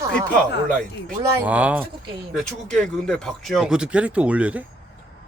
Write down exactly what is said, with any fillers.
피파 온라인. 온라인 아. 축구 게임. 네, 축구 게임. 근데 박주영. 어, 그것도 캐릭터 올려야 돼?